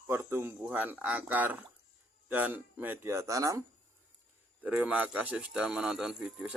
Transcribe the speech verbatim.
pertumbuhan akar dan media tanam. Terima kasih sudah menonton video saya.